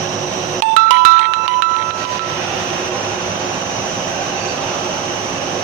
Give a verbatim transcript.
(no speech)